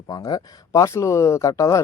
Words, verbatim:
parcel கரெக்டாக தான்